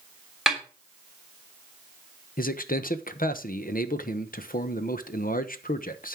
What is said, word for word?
His extensive capacity enabled him to form the most enlarged projects.